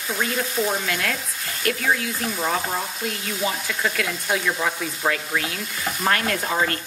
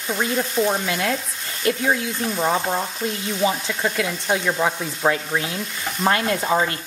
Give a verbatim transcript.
three to four minutes. If you're using raw broccoli, you want to cook it until your broccoli's bright green. Mine is already